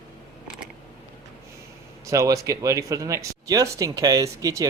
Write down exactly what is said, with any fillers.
So let's get ready for the next. Just in case, get your